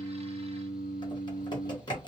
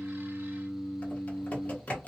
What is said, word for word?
(no speech)